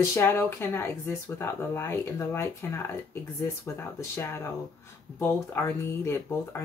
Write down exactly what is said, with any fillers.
The shadow cannot exist without the light, and the light cannot exist without the shadow. Both are needed. Both are